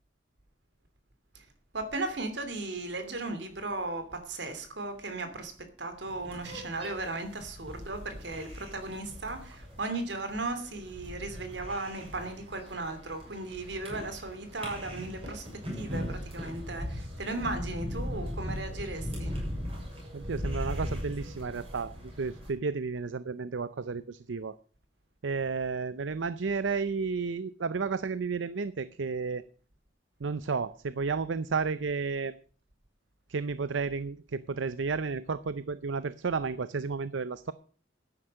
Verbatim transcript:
Ho appena finito di leggere un libro pazzesco che mi ha prospettato uno scenario veramente assurdo perché il protagonista ogni giorno si risvegliava nei panni di qualcun altro, quindi viveva la sua vita da mille prospettive praticamente. Te lo immagini tu come reagiresti? Oddio, sembra una cosa bellissima in realtà. Sui, sui piedi mi viene sempre in mente qualcosa di positivo. Eh, me lo immaginerei. La prima cosa che mi viene in mente è che non so, se vogliamo pensare che, che mi potrei, rin- che potrei svegliarmi nel corpo di, que- di una persona, ma in qualsiasi momento della storia.